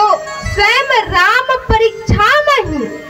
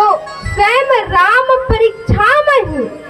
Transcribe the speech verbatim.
स्वयं राम परीक्षा नहीं